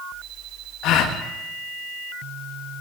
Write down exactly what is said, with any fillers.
(no speech)